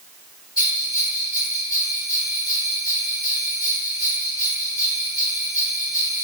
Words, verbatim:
(no speech)